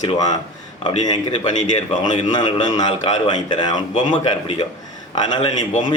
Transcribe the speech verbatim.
வச்சிருவான் அப்படின்னு என்கரேஜ் பண்ணிகிட்டே இருப்பேன். அவனுக்கு இன்னும் கூட நாலு கார் வாங்கி தரேன், அவனுக்கு பொம்மை கார் பிடிக்கும், அதனால் நீ பொம்மை